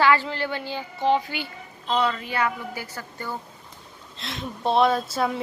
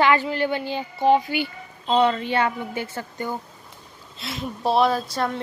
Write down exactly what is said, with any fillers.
आज मेरे लिए बनी है कॉफ़ी और ये आप लोग देख सकते हो बहुत अच्छा